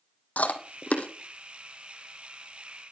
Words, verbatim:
(no speech)